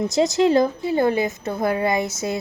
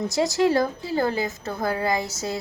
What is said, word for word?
নিচে ছিল ছিল লেফট ওভার রাইসেস।